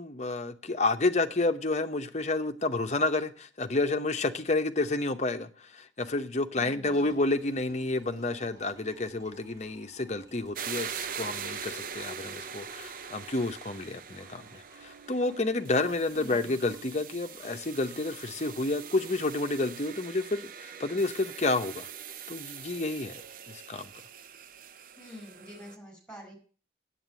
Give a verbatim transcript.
ब कि आगे जाके अब जो है मुझ पे शायद वो इतना भरोसा ना करे। अगली बार शायद मुझे शक ही करे कि तेरे से नहीं हो पाएगा। या फिर जो क्लाइंट है वो भी बोले कि नहीं-नहीं ये बंदा शायद आगे जाके ऐसे बोलते कि नहीं इससे गलती होती है, इसको हम नहीं कर सकते या फिर हम इसको हम क्यों इसको हम लें अपने काम में। तो वो कहीं न कहीं डर मेरे अंदर बैठ गया गलती का कि अब ऐसी गलती अगर फिर से हुई या कुछ भी छोटी-मोटी गलती हो तो मुझे फिर पता नहीं उसका क्या होगा। तो ये यही है इस काम का। हुँ, जी, मैं समझ पा रही